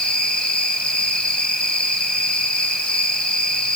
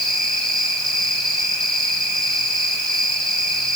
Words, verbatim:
(no speech)